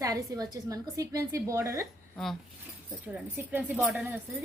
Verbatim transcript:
శారీస్ వచ్చేసి మనకు సీక్వెన్సీ బార్డర్ చూడండి, సీక్వెన్సీ బార్డర్ అనేది వస్తుంది.